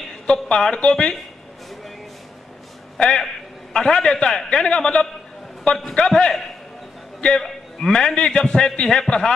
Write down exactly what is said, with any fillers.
तो पहाड़ को भी हटा देता है। कहने का मतलब पर कब है कि मेहंदी जब सहती है प्रहार